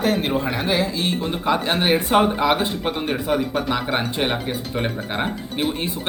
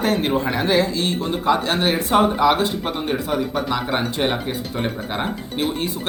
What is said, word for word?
ಖಾತೆ ನಿರ್ವಹಣೆ ಅಂದರೆ ಈ ಒಂದು ಖಾತೆ ಅಂದರೆ ಎರಡು ಸಾವಿರದ ಆಗಸ್ಟ್ ಇಪ್ಪತ್ತೊಂದು ಎರಡು ಸಾವಿರದ ಇಪ್ಪತ್ನಾಲ್ಕರ ಅಂಚೆ ಇಲಾಖೆಯ ಸುತ್ತೋಲೆ ಪ್ರಕಾರ ನೀವು ಈ ಸುಕನ್ಯಾ